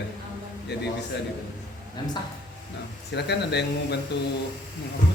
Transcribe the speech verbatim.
Jadi bisa di. Nah, silakan ada yang mau bantu.